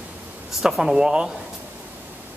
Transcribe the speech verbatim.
stuff on the wall.